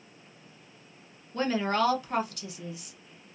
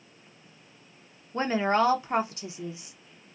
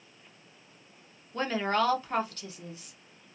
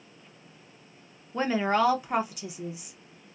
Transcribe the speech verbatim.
Women are all prophetesses.